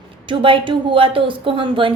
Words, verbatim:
two by two हुआ तो उसको हम वन